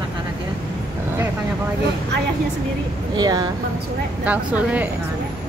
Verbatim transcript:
Anak ya. Oke, tanya apa lagi? Ayahnya sendiri. Iya. Bang Sule. Kang Sule.